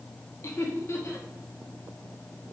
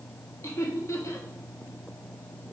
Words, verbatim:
(no speech)